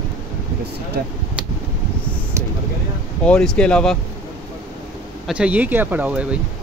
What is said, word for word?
और इसके अलावा अच्छा ये क्या पड़ा हुआ है भाई?